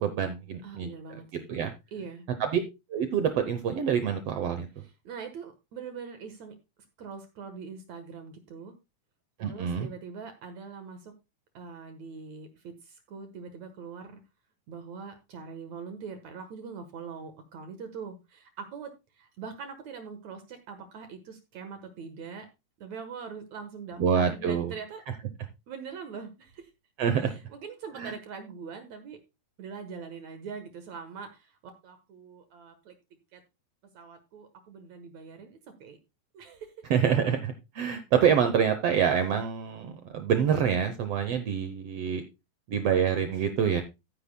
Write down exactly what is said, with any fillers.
beban Ah, hidupnya bener juga banget sih. gitu ya. Iya. Nah tapi, itu dapat infonya dari mana tuh awalnya tuh? Nah itu bener-bener iseng scroll-scroll di Instagram gitu, terus Mhm. tiba-tiba adalah masuk, eee, di feeds-ku tiba-tiba keluar bahwa cari volunteer, padahal aku juga nggak follow account itu tuh. Aku bahkan aku tidak meng-cross check apakah itu scam atau tidak, tapi aku harus langsung daftar dan Waduh. ternyata beneran loh. Mungkin sempet ada keraguan tapi udahlah jalanin aja gitu selama waktu aku, eee, klik tiket pesawatku aku beneran dibayarin, it's okay. Tapi emang ternyata ya emang, eee, bener ya semuanya di dibayarin gitu ya?